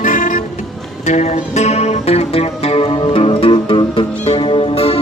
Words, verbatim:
(no speech)